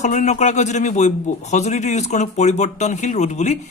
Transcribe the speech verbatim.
সলনি নকৰাকৈ যদি আমি সঁজুলিটো ইউজ কৰোঁ পৰিৱৰ্তনশীল ৰোধ বুলি